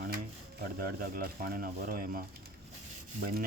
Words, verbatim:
પાણી અડધા અડધા ગ્લાસ પાણીના ભરો, એમાં બંને